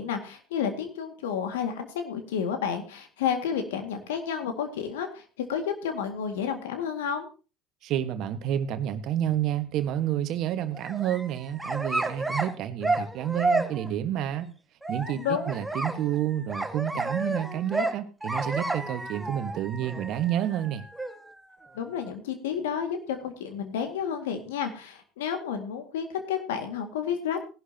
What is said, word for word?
nè, như là tiếng chuông chùa hay là ánh sáng buổi chiều á bạn. Thêm cái việc cảm nhận cá nhân vào câu chuyện á, thì có giúp cho mọi người dễ đồng cảm hơn không? Khi mà bạn thêm cảm nhận cá nhân nha, thì mọi người sẽ dễ đồng cảm hơn nè, tại vì ai cũng thích trải nghiệm thật gắn với cái địa điểm mà. Những chi Cũng tiết đúng. như là tiếng chuông, rồi khung cảnh hay là cảm giác á, thì nó sẽ giúp cho câu chuyện của mình tự nhiên và đáng nhớ hơn nè. Đúng là những chi tiết đó giúp cho câu chuyện mình đáng nhớ hơn thiệt nha. Nếu mình muốn khuyến khích các bạn không có viết lách